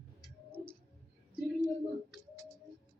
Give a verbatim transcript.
(no speech)